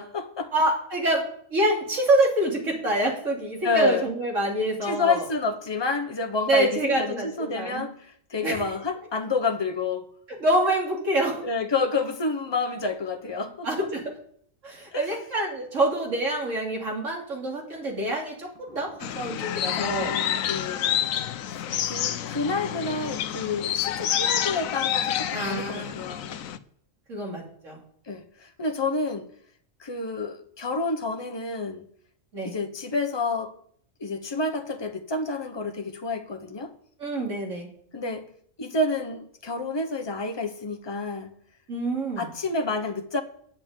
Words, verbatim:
아 그러니까 예 취소됐으면 좋겠다 약속이 이 생각을 예. 정말 많이 취소할 해서 수는 없지만 이제 뭔가 네 제가 일이라도 취소되면 취소되면 되게 막 한 안도감 들고 너무 행복해요. 예 그 그 무슨 마음인지 알 것 같아요. 맞아. 아 약간 저도 내향 외향이 반반 정도 섞였는데 내향이 쪼끔 더 가까운 쪽이라서 그 그날그날 그 시트 태도에 따라서 쪼끔 다른 것 아 같아요. 그건 맞죠. 예. 근데 저는 그 결혼 전에는 네. 이제 집에서 이제 주말 같을 때 늦잠 자는 거를 되게 좋아했거든요. 음 네네. 근데 이제는 결혼해서 이제 아이가 있으니까 음. 아침에 마냥 늦잠